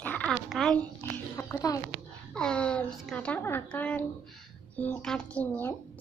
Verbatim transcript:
kita akan aku tadi um, sekarang akan um, Kartinian